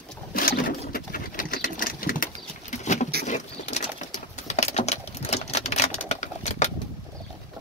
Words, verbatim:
(no speech)